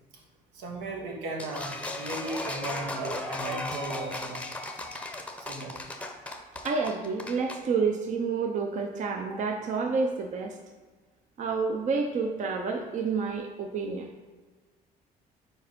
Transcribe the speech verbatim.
Somewhere we can uh, really enjoy and enjoy the scenery. I agree. Less touristy, more local charm. That's always the best uh, way to travel, in my opinion.